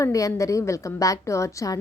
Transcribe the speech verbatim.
అండి అందరి welcome back to our channel.